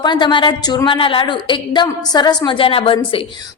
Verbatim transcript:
પણ તમારા ચૂરમાના લાડુ એકદમ સરસ મજાના બનશે।